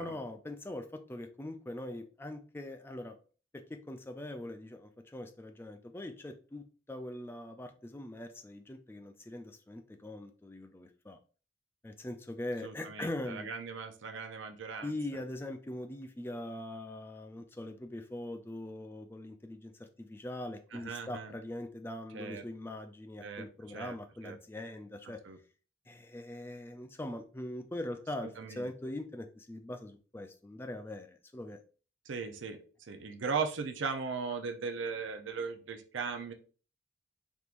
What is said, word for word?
No, no, pensavo al fatto che comunque noi anche allora, per chi è consapevole diciamo facciamo questo ragionamento, poi c'è tutta quella parte sommersa di gente che non si rende assolutamente conto di quello che fa. Nel senso che Assolutamente, la grande ma stragrande chi ad maggioranza. esempio modifica, non so, le proprie foto con l'intelligenza artificiale e quindi sta Ah-ah-ah. praticamente dando le sue Cer immagini a quel certo, programma, a certo, certo. quell'azienda, cioè Assolut ehm, insomma, mhmm, poi in realtà il funzionamento Assolutamente. di internet si basa su questo, un dare e avere, solo che Sì, sì, sì. Il grosso diciamo de del dello del cambio